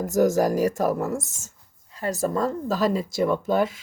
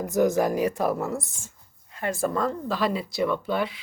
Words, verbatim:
özel niyet almanız her zaman daha net cevaplar